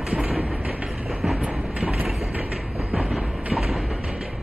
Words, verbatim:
(no speech)